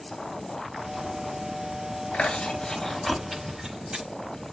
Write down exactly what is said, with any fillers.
(no speech)